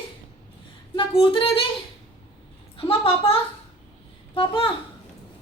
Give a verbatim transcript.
నా కూతురేది? అమ్మా పాప పాప